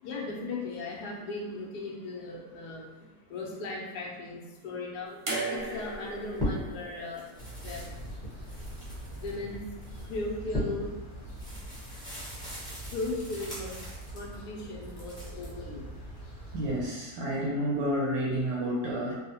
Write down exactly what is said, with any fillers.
Yeah, definitely. I have been looking into the uh, Rosalind Franklin's story now. It's uh, another one where, uh, where women's crucial, crucial contribution was overlooked. Yes, I remember reading about her.